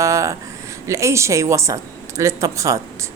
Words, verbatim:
لأي شيء وسط للطبخات.